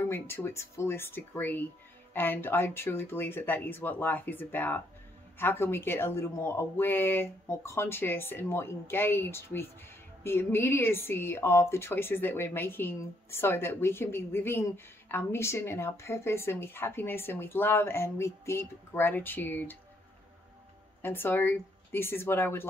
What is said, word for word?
moment to its fullest degree. And I truly believe that that is what life is about. How can we get a little more aware, more conscious, and more engaged with the immediacy of the choices that we're making, so that we can be living our mission and our purpose, and with happiness and with love and with deep gratitude. And so this is what I would like